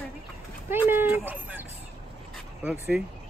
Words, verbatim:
Bye, Max. Look, see?